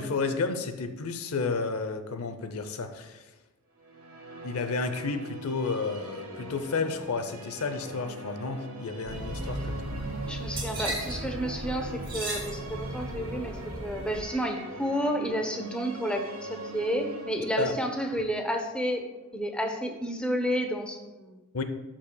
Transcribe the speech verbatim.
Forrest Gump, c'était plus, euh, comment on peut dire ça? Il avait un Q I plutôt, euh, plutôt faible, je crois. C'était ça l'histoire, je crois. Non, il y avait une histoire comme ça. Je me souviens pas. Tout ce que je me souviens, c'est que, bon, ça fait longtemps que je l'ai vu, mais c'est que, bah, justement, il court, il a ce don pour la course à pied, mais il a aussi un truc où il est assez, il est assez isolé dans son. Oui.